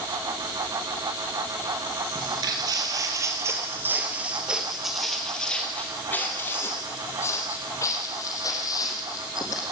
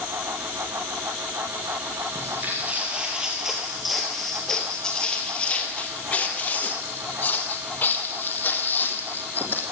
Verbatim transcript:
(no speech)